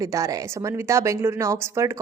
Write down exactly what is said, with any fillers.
ಇದ್ದಾರೆ. ಸಮನ್ವಿತಾ ಬೆಂಗಳೂರಿನ ಆಕ್ಸ್ಫರ್ಡ್